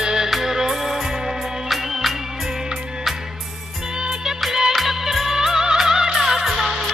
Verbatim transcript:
(no speech)